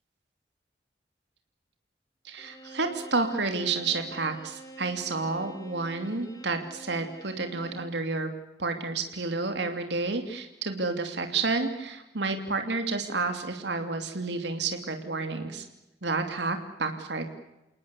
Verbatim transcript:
Let's talk relationship hacks. I saw one that said put a note under your partner's pillow every day to build affection. My partner just asked if I was leaving secret warnings. That hack backfired.